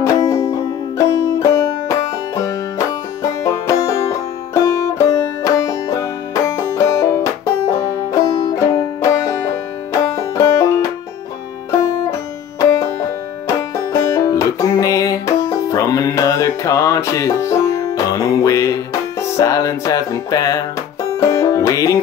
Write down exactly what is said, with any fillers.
Looking in from another conscious, unaware, silence has been found, waiting